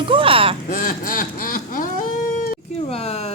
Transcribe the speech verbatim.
ko ah. Kira.